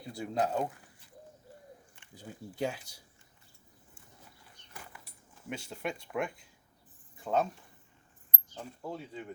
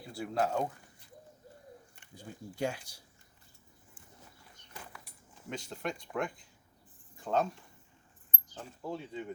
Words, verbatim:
What we can do now is we can get Mister Fitz brick clamp, and all you do with